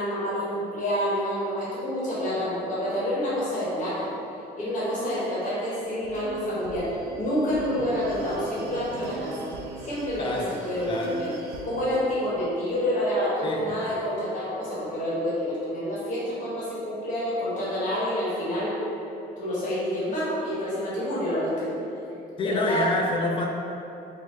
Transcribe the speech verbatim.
maging empleyada naman makatulong sa bla bla bla, pero nakasal lang. Yung nakasal ka, tal vez tiene algo familiar. Nunca en un lugar abandonado, siempre dentro de la casa. Siempre en la casa puede dormir. Como era antiguamente, yo preparaba todo, nada de contratar cosas, porque ahora en lugar de tener una fiesta cuando hace cumpleaños, contratan a alguien, al final tú no sabes ni quién va, porque es el matrimonio la cuestión. Sí, no, ya, se lo